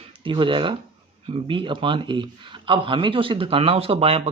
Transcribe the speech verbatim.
ये हो जाएगा बी अपान ए। अब हमें जो सिद्ध करना है उसका बायां पक्ष